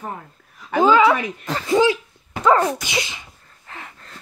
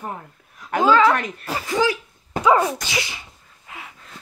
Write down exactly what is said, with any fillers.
Fine. I look tiny.